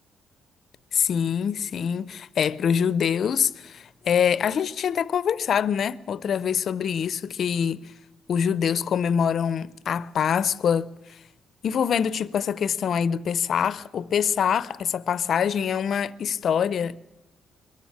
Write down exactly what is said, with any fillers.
Sim, sim. É, para os judeus, é, a gente tinha até conversado, né, outra vez sobre isso, que os judeus comemoram a Páscoa, envolvendo tipo essa questão aí do Pessar. O Pessar, essa passagem é uma história